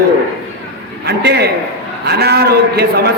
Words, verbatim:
అంటే అనారోగ్య సమస్య